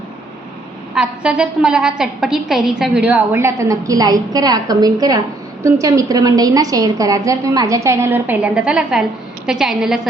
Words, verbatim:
आजचा जर तुम्हाला हा चटपटीत कैरीचा व्हिडिओ आवडला तर नक्की लाईक करा, कमेंट करा, तुमच्या मित्रमंडळींना शेअर करा. जर तुम्ही माझ्या चॅनलवर पहिल्यांदाच आला असाल तर चॅनलला